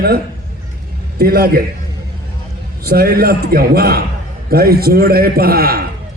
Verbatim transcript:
तिला घे साईला घ्या. वा काही जोड आहे पहा.